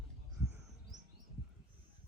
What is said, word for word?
(no speech)